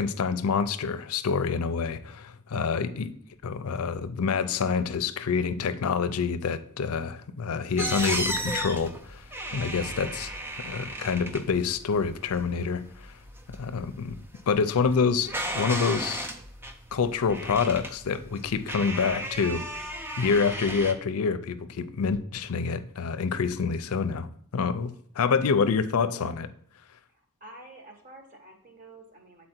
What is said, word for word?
Frankenstein's monster story in a way. Uh, you know, uh, the mad scientist creating technology that uh, uh, he is unable to control. And I guess that's uh, kind of the base story of Terminator. Um, but it's one of those one of those cultural products that we keep coming back to year after year after year. People keep mentioning it, uh, increasingly so now. Oh, how about you? What are your thoughts on it?